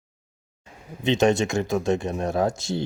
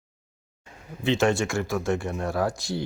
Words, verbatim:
Witajcie kryptodegeneraci.